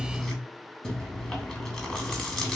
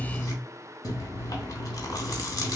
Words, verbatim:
(no speech)